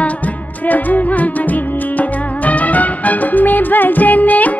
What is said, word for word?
प्रभु महावीरा। मैं भजन